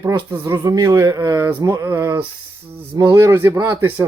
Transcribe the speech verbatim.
просто зрозуміли, змогли розібратися,